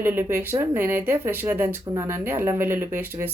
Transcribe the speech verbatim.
వెల్లుల్లి పేస్ట్ నేనైతే ఫ్రెష్గా దంచుకున్నానండి. అల్లం వెల్లుల్లి పేస్ట్ వేసి